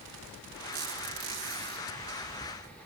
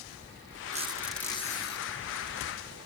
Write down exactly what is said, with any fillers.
(no speech)